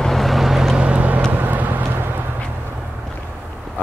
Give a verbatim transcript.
(no speech)